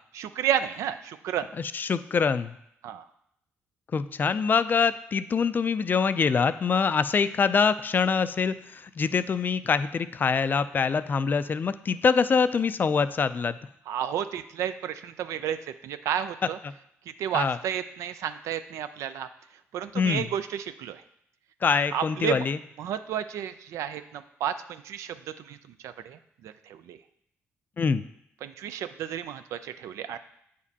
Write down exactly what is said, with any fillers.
शुक्रिया नाही हां, शुक्रन. अ, शुक्रन. हां. खूप छान. मग अ, तिथून तुम्ही जेव्हा गेलात, मग असा एखादा क्षण असेल, जिथे तुम्ही काहीतरी खायला, प्यायला थांबलं असेल, मग तिथं कसं तुम्ही संवाद साधलात? अहो, तिथले प्रश्न तर वेगळेच आहेत. म्हणजे काय होतं, की ते हां. वाचता येत नाही, सांगता येत नाही आपल्याला. परंतु मी हं. एक गोष्ट शिकलोय. काय? कोणती आपले म वाली? महत्त्वाचे जे आहेत ना, पाच पंचवीस शब्द तुम्ही तुमच्याकडे जर ठेवले, हं. पंचवीस शब्द जरी महत्त्वाचे ठेवले